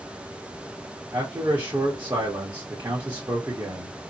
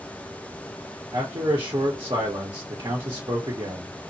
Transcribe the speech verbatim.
After a short silence, the Countess spoke again.